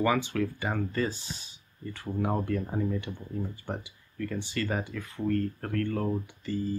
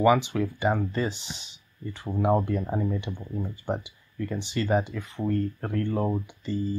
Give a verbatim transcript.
Once we've done this, it will now be an animatable image. But you can see that if we reload the